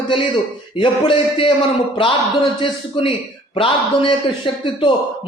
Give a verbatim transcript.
తెలియదు. ఎప్పుడైతే మనము ప్రార్థన చేసుకుని ప్రార్థన యొక్క శక్తితో